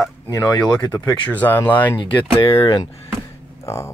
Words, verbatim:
you know, you look at the pictures online, you get there, and um,